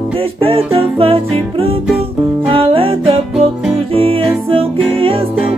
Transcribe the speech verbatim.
Desperta, faz de pronto, alerta poucos dias são que restam.